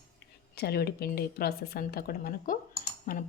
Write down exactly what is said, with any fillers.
చలివిడి పిండి ప్రాసెస్ అంతా కూడా మనకు మన